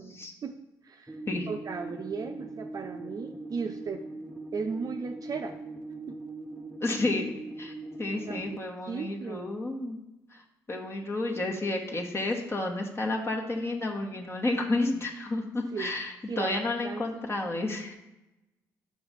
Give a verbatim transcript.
o Sí. Gabriel, o sea, para mí, y usted es muy lechera, Sí, sí, o sea, sí, fue muy muchísimo. rude, fue muy rude. Yo decía, ¿qué es esto? ¿Dónde está la parte linda? Porque no la encuentro. Sí, Y sí, la todavía no la he verdad, sí. encontrado, es.